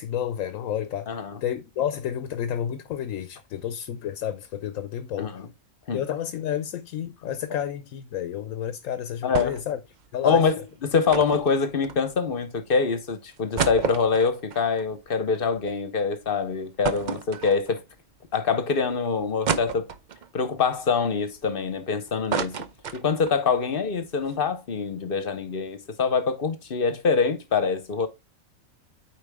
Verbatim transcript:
não, velho, não rola, e pá. Aham. Teve- nossa, teve um que também tava muito conveniente. Tentou super, sabe? Ficou tentando um tempão. Aham. E eu Hum. tava assim, né, olha isso aqui, olha essa carinha aqui, velho. Eu namoro esse cara, você acha que eu vou É. ver, sabe? Oh, mas Relaxa. você falou uma coisa que me cansa muito, que é isso, tipo, de sair pra rolê eu fico, ah, eu quero beijar alguém, eu quero, sabe, eu quero não sei o que. Aí você acaba criando uma certa preocupação nisso também, né? Pensando nisso. E quando você tá com alguém é isso, você não tá afim de beijar ninguém, você só vai pra curtir. É diferente, parece. O ro-